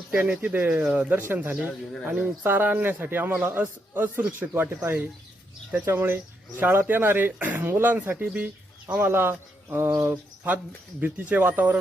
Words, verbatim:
त्याने तिथे दर्शन झाले आणि चारा आणण्यासाठी आम्हाला अस असुरक्षित वाटत आहे. त्याच्यामुळे शाळेत येणारे मुलांसाठी बी आम्हाला फार भीतीचे वातावरण